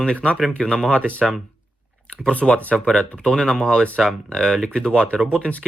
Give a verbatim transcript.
основних напрямків намагатися просуватися вперед. Тобто вони намагалися ліквідувати Роботинський